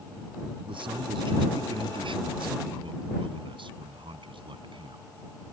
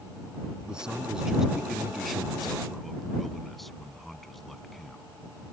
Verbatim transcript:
The song was used in addition to popular Romanesque when hunters left camp.